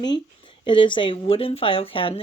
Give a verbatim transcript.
me. It is a wooden file cabinet.